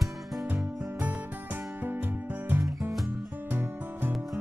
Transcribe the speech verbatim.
(no speech)